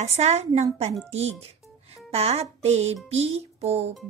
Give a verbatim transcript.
Asa ng pantig. Pa, baby, po,